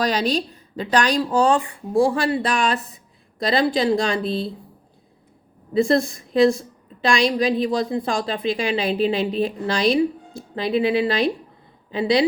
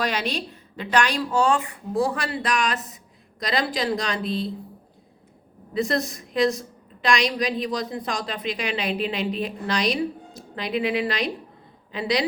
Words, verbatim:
यानी the time of Mohandas Karamchand Gandhi. This is his time when he was in South Africa in nineteen ninety-nine, nineteen ninety-nine, and then